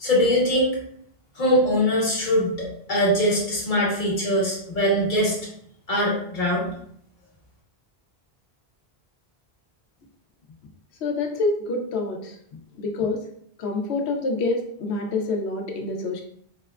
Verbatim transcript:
So, do you think homeowners should adjust smart features when guests are around? So that's a good thought because comfort of the guest matters a lot in the social.